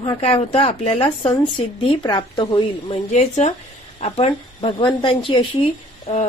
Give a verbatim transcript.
तेव्हा काय होतं, आपल्याला संसिद्धी प्राप्त होईल. म्हणजेच आपण भगवंतांची अशी